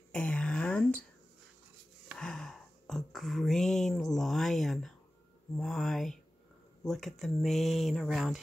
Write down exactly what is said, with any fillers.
and a green lion. My, look at the mane around